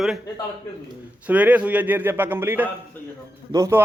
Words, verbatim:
ਵੀਰੇ ਇਹ ਤੜਕੇ ਸੂਈ ਸਵੇਰੇ ਸੂਈ ਆ ਜੇਰ ਜੇ ਆਪਾਂ ਕੰਪਲੀਟ ਦੋਸਤੋ